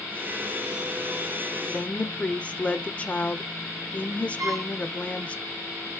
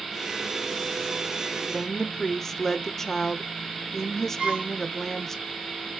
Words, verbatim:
Then the priest led the child in his raiment of lamb's